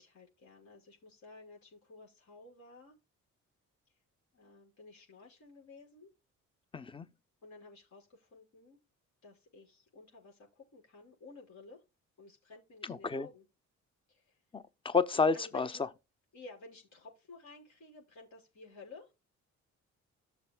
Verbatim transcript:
ich halt gerne. Also ich muss sagen, als ich in Curaçao war, äh, bin ich schnorcheln gewesen Mhm. und dann habe ich rausgefunden, dass ich unter Wasser gucken kann, ohne Brille und es brennt mir nicht in den Okay. Augen. Trotz Also wenn ich, Salzwasser. ja, wenn ich einen Tropfen reinkriege, brennt das wie Hölle.